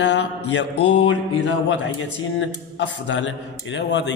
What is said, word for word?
يؤول إلى وضعية أفضل، إلى وضعية